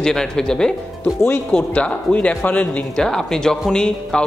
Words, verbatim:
Generate হয়ে যাবে। তো ওই কোডটা, ওই রেফারেল লিঙ্কটা আপনি যখনই